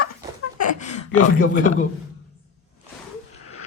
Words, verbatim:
Go, go, go, go.